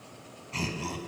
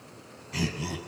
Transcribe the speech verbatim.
(no speech)